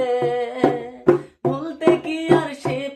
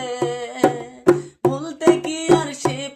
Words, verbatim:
বলতে কি আর সে